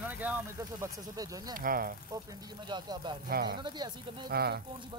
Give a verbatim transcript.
उन्होंने कहा हम इधर से बक्से से भेजेंगे हाँ। और पिंडी में जाके आप बैठ जाएंगे। इन्होंने भी ऐसे ही करना है। कौन सी